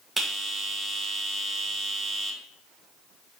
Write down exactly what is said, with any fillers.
(no speech)